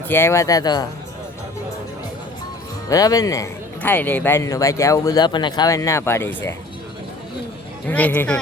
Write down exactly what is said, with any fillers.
આવ્યા હતા તો બરાબર ને, ખાઈ લે બહારનું. બાકી આવું બધું આપણને ખાવાની ના પાડી છે.